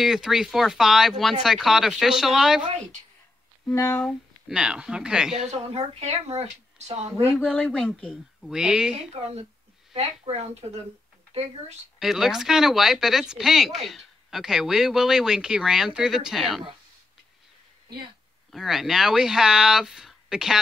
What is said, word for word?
Two, three, four, five. But once I caught a fish alive. Right. No. No. Okay. It does on her camera, Sandra. Wee Willie Winky. Wee. Pink on the background for the figures. It yeah. looks kind of white, but it's, it's pink. White. Okay. Wee Willie Winky ran Look through the town. Camera. Yeah. All right. Now we have the cat.